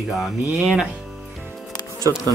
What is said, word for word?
が見えない。ちょっと